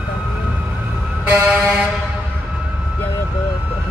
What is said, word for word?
Yang itu